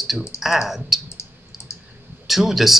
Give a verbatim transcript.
to add to this